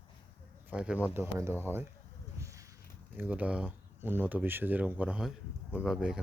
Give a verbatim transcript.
পাইপের মাধ্যমে দেওয়া হয়। এগুলা উন্নত বিশ্বে যেরকম করা হয় ওইভাবে এখানে